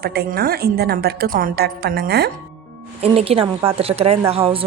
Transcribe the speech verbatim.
பட்டிங்கன்னா இந்த நம்பருக்கு காண்டாக்ட் பண்ணுங்கள். இன்றைக்கி நம்ம பார்த்துட்ருக்கிற இந்த ஹவுஸ்